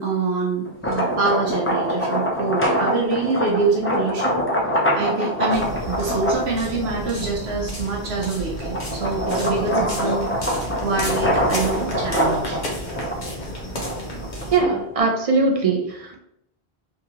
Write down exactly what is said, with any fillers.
on power generated from coal, are we really reducing pollution? I think, I mean, the source of energy matters just as much as a vehicle. So it's a bigger system, why we depend on channel. Yeah, absolutely.